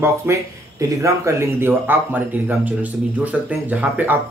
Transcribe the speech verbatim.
box में Telegram का link दिया हुआ, आप हमारे टेलीग्राम चैनल से भी जुड़ सकते हैं, जहां पे आप